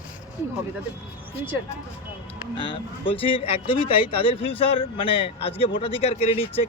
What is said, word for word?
কি হবে তাদের ফিউচার? বলছি একদমই তাই, তাদের ফিউচার মানে আজকে ভোটাধিকার কেড়ে নিচ্ছে,